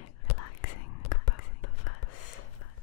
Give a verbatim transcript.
relaxing both of us.